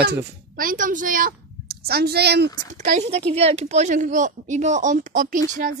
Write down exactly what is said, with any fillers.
Pamiętam, że ja z Andrzejem spotkaliśmy taki wielki poziom i było on o pięć razy